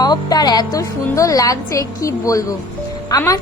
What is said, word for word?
টপটার এত সুন্দর লাগছে কি বলবো। আমার